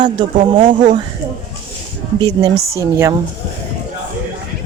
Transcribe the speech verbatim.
допомогу бідним сім'ям.